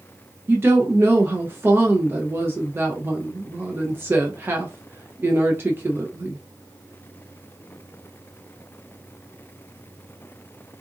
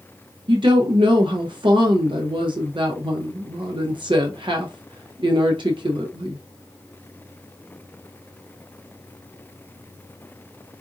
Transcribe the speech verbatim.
You don't know how fond I was of that one, Rawdon said, half inarticulately.